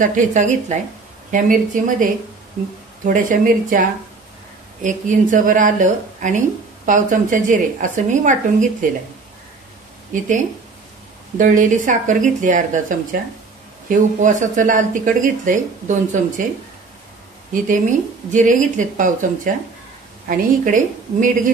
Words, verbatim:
ठेचा घेतलाय। ह्या मिरचीमध्ये थोड्याशा मिरच्या, एक इंचभर आलं आणि पाव चमचा जिरे असं मी वाटून घेतलेलं आहे। इथे दळलेली साखर घेतली अर्धा चमचा। हे उपवासाचं लाल तिखट घेतलंय दोन चमचे। इथे मी जिरे घेतलेत पाव चमचा आणि इकडे मीठ घेतलं।